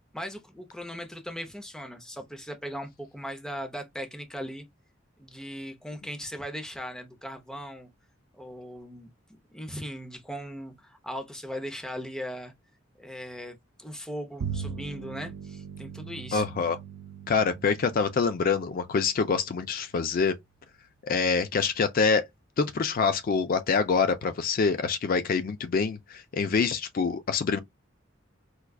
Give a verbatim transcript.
Mas o, o cronômetro também funciona. Você só precisa pegar um pouco mais da, da técnica ali de com o quente você vai deixar, né? Do carvão, ou enfim, de quão alto você vai deixar ali a, é, o fogo subindo, né? Tem tudo isso. Aham. Cara, pior que eu tava até lembrando, uma coisa que eu gosto muito de fazer, é que acho que até, tanto pro churrasco ou até agora pra você, acho que vai cair muito bem, em vez de, tipo, a sobre